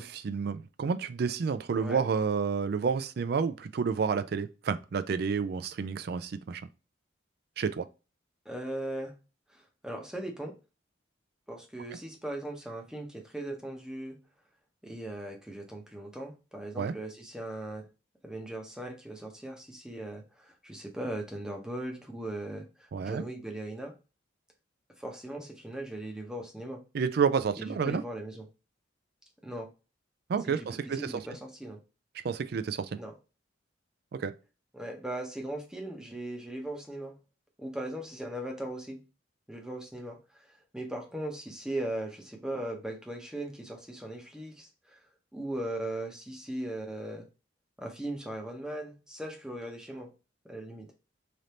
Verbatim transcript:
Film. Comment tu décides entre le Ouais. voir, heu, le voir au cinéma ou plutôt le voir à la télé? Enfin, la télé ou en streaming sur un site machin, chez toi? Heu, alors ça dépend, parce que OK. si c'est par exemple, c'est un film qui est très attendu et heu, que j'attends depuis longtemps, par Ouais. exemple, heu, si c'est un Avengers cinq qui va sortir, si c'est, heu, je sais pas, heu, Thunderbolt ou heu, John Ouais. Wick: Ballerina, forcément ces films-là, je vais aller les voir au cinéma Il est toujours pas et sorti, je vais pas les Ballerina? voir à la maison. Non, Ah OK, si je je dis pas de pensais qu'il était bêtises, il est pas sorti. sorti, non. Je pensais qu'il était sorti. Non. OK. Ouais, bah, ces grands films, je vais je vais les voir au cinéma ou par exemple, si c'est un Avatar aussi, je vais le voir au cinéma. Mais par contre, si c'est, heu, je sais pas, heu, Back to Action qui est sorti sur Netflix ou heu, si c'est, heu, un film sur Iron Man, ça, je peux le regarder chez moi, à la limite.